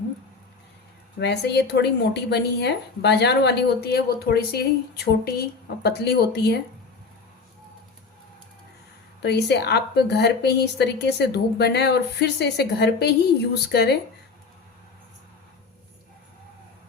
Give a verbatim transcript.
वैसे ये थोड़ी मोटी बनी है, बाजार वाली होती है वो थोड़ी सी छोटी और पतली होती है। तो इसे आप घर पे ही इस तरीके से धूप बनाएं और फिर से इसे घर पे ही यूज़ करें।